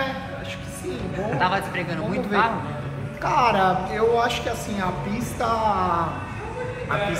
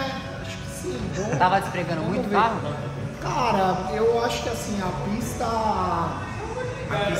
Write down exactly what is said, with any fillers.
Acho que sim. Vou... Tava despregando muito o carro? Cara, eu acho que assim, a pista... A pista